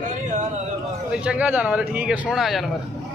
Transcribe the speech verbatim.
चंगा जानवर है, ठीक है, सोहना जानवर।